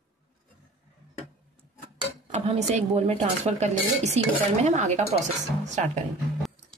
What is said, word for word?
अब हम इसे एक बोल में ट्रांसफर कर लेंगे। इसी बोतल में हम आगे का प्रोसेस स्टार्ट करेंगे।